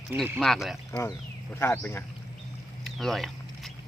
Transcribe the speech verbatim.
หนึบมากเลยอ่ะรสชาติเป็นไงอร่อย